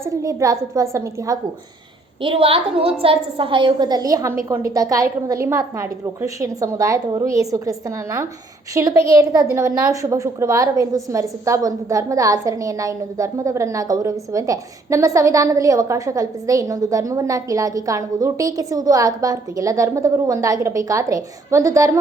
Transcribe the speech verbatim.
ಹಾಸನದಲ್ಲಿ ಭ್ರಾತೃತ್ವ ಸಮಿತಿ ಹಾಗೂ ಇರುವಾತನು ಚರ್ಚ್ ಸಹಯೋಗದಲ್ಲಿ ಹಮ್ಮಿಕೊಂಡಿದ್ದ ಕಾರ್ಯಕ್ರಮದಲ್ಲಿ ಮಾತನಾಡಿದರು. ಕ್ರಿಶ್ಚಿಯನ್ ಸಮುದಾಯದವರು ಯೇಸು ಕ್ರಿಸ್ತನನ್ನ ಶಿಲುಬೆಗೆ ಏರಿದ ದಿನವನ್ನು ಶುಭ ಶುಕ್ರವಾರವೆಂದು ಸ್ಮರಿಸುತ್ತಾ ಒಂದು ಧರ್ಮದ ಆಚರಣೆಯನ್ನು ಇನ್ನೊಂದು ಧರ್ಮದವರನ್ನ ಗೌರವಿಸುವಂತೆ ನಮ್ಮ ಸಂವಿಧಾನದಲ್ಲಿ ಅವಕಾಶ ಕಲ್ಪಿಸದೆ ಇನ್ನೊಂದು ಧರ್ಮವನ್ನ ಕೀಳಾಗಿ ಕಾಣುವುದು, ಟೀಕಿಸುವುದು ಆಗಬಾರದು. ಎಲ್ಲ ಧರ್ಮದವರು ಒಂದಾಗಿರಬೇಕಾದರೆ ಒಂದು ಧರ್ಮ